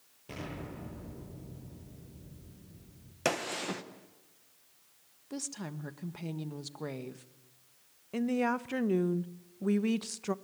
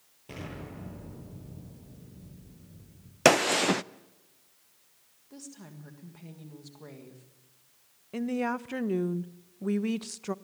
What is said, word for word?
This time her companion was grave. In the afternoon, we reached